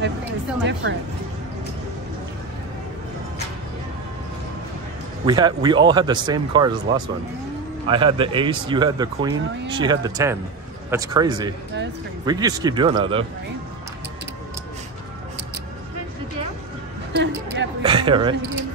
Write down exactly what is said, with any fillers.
It's so different. We had we all had the same card as the last one. I had the ace, you had the queen, oh, yeah. She had the ten. That's crazy. That is crazy. We can just keep doing that though. Right? Yeah, right?